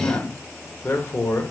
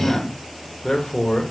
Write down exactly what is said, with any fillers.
Therefore